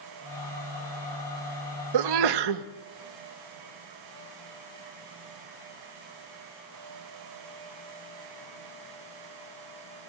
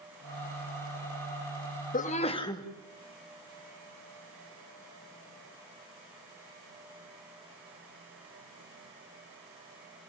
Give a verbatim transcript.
(no speech)